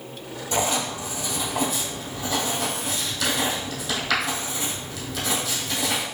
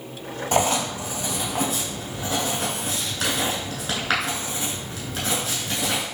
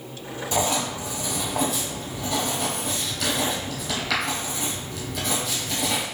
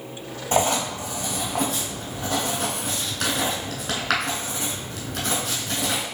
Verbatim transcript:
(no speech)